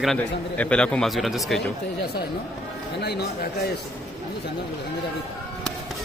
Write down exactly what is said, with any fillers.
Grande, he peleado con más grandes que yo. Ustedes ya saben, ¿no? Acá es.